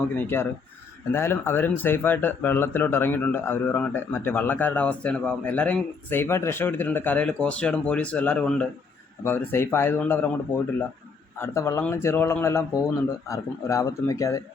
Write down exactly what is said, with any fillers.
നോക്കി നിൽക്കാറ്. എന്തായാലും അവരും സേഫായിട്ട് വെള്ളത്തിലോട്ട് ഇറങ്ങിയിട്ടുണ്ട്. അവർ ഇറങ്ങട്ടെ. മറ്റേ വള്ളക്കാരുടെ അവസ്ഥയാണ് പാവം. എല്ലാവരെയും സേഫായിട്ട് രക്ഷപ്പെടുത്തിയിട്ടുണ്ട്. കരയിൽ കോസ്റ്റ് ഗാർഡും പോലീസും എല്ലാവരും ഉണ്ട്. അപ്പോൾ അവർ സേഫ് ആയതുകൊണ്ട് അവരങ്ങോട്ട് പോയിട്ടില്ല. അടുത്ത വള്ളങ്ങളും ചെറുവള്ളങ്ങളെല്ലാം പോകുന്നുണ്ട്. ആർക്കും ഒരാപത്തും വയ്ക്കാതെ